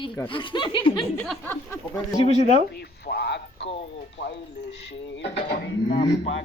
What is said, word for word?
খুশি খুশি দাও।